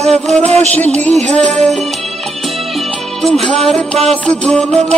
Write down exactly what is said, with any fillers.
वो रोशनी है तुम्हारे पास दोनों